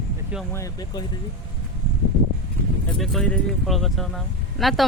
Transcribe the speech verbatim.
ଦେଖିବ ମୁଁ ଏବେ କହିଦେବି ଏବେ କହିଦେବି ଫଳ ଗଛର ନାମ ନା ତ